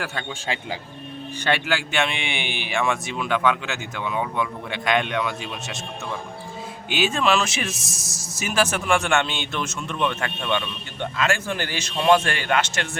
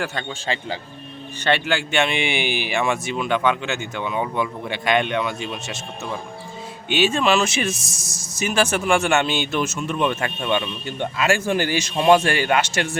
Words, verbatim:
থাকবো ষাট লাখ ষাট লাখ দিয়ে আমি আমার জীবনটা পার করে দিতে পারবো, অল্প অল্প করে খাইলে আমার জীবন শেষ করতে পারবো। এই যে মানুষের চিন্তা চেতনা যে আমি তো সুন্দরভাবে থাকতে পারবো, কিন্তু আরেকজনের এই সমাজের রাষ্ট্রের যে